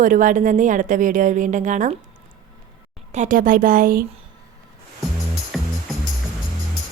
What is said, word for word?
ഒരുപാട് നന്ദി. അടുത്ത വീഡിയോയിൽ വീണ്ടും കാണാം. Tata bye bye.